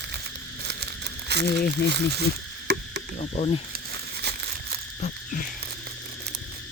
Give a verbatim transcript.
นี่นี่นี่นี่ลองเอานี่ปั๊บ